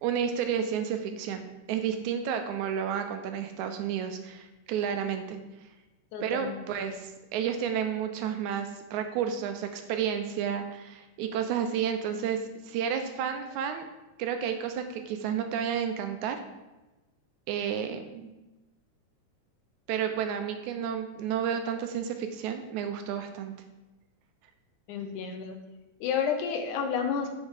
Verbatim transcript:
una historia de ciencia ficción. Es distinta a como lo van a contar en Estados Unidos, claramente. Pero pues ellos tienen muchos más recursos, experiencia y cosas así. Entonces, si eres fan, fan, creo que hay cosas que quizás no te vayan a encantar. Eh, pero bueno, a mí que no, no veo tanta ciencia ficción, me gustó bastante. Entiendo. Y ahora que hablamos